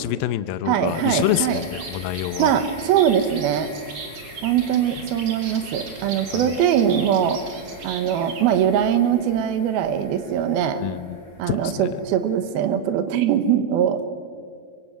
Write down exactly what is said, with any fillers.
ビタミンであろうが一緒ですよね、お内容は。まあそうですね、本当にそう思います。あのプロテインもあの、まあ、由来の違いぐらいですよね、うん、あの植物性のプロテインを